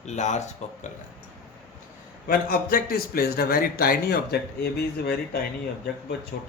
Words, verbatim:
large focal length. When object is placed, a very tiny object, A B is a very tiny object, but छोटे